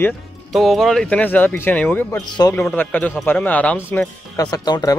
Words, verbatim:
तो ओवरऑल इतने से ज़्यादा पीछे नहीं होगी, बट सौ किलोमीटर तक का जो सफ़र है मैं आराम से इसमें कर सकता हूँ ट्रैवल।